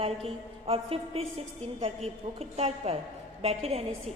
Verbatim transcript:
की और छप्पन दिन तक की भूख हड़ताल पर बैठे रहने से